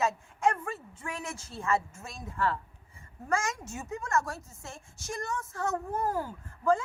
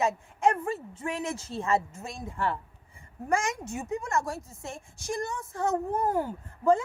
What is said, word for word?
that every drainage he had drained her. Mind you, people are going to say she lost her womb. But